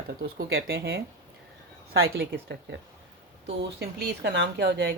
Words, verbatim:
था, तो उसको कहते हैं साइक्लिक स्ट्रक्चर। तो सिंपली इसका नाम क्या हो जाएगा,